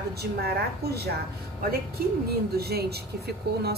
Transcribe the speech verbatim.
de maracujá. Olha que lindo, gente, que ficou o nosso